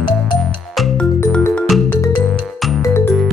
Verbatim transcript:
(no speech)